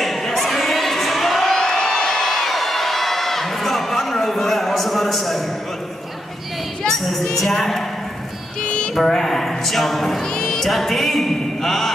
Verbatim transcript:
Yes, we've got a banner over there. What's the banner say? It says Jack Brad. Jack Dean.